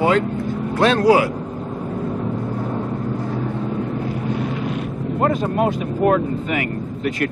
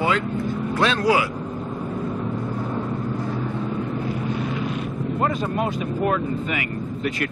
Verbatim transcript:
Glenn Wood. What is the most important thing that you